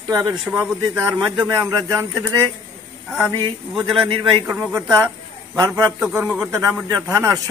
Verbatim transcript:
ক্লাবের সভাপতি, তার মাধ্যমে আমরা জানতে পেরে আমি উপজেলা নির্বাহী কর্মকর্তা, ভারপ্রাপ্ত কর্মকর্তা, ডামুরিয়া থানার